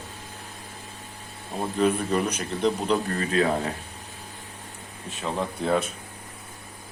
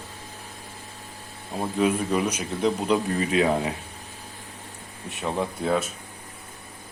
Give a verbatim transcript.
Ama gözlü görülür şekilde bu da büyüdü yani. İnşallah diğer